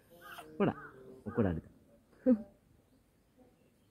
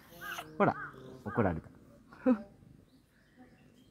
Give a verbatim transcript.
ほら、怒られた。